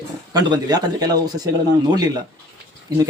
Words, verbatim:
ಕಂಡು ಬಂದಿಲ್ಲ. ಯಾಕಂದರೆ ಕೆಲವು ಸಸ್ಯಗಳು ನಾನು ನೋಡಲಿಲ್ಲ, ಇನ್ನು